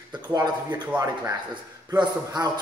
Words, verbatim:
the quality of your karate classes, plus some how